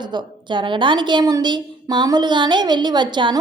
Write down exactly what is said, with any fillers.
జరగడానికి ఏముంది, మామూలుగానే వెళ్ళి వచ్చాను